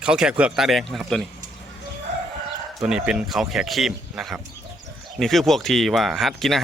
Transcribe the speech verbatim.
เขาแขกเผือกตาแดงนะครับตัวนี้ตัวนี้เป็นเขาแขกครีมนะครับนี่คือพวกที่ว่าฮัดกินอาหาร